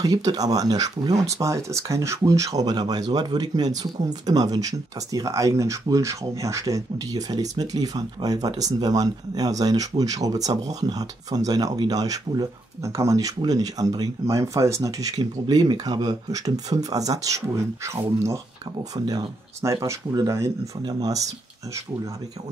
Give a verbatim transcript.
gibt es aber an der Spule, und zwar ist keine Spulenschraube dabei. So was würde ich mir in Zukunft immer wünschen, dass die ihre eigenen Spulenschrauben herstellen und die gefälligst mitliefern. Weil was ist denn, wenn man ja, seine Spulenschraube zerbrochen hat von seiner Originalspule? Dann kann man die Spule nicht anbringen. In meinem Fall ist natürlich kein Problem. Ich habe bestimmt fünf Ersatzspulenschrauben noch. Ich habe auch von der Sniper-Spule da hinten, von der Mars-Spule, habe ich ja